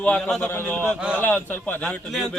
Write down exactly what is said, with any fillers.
ಸ್ವಲ್ಪ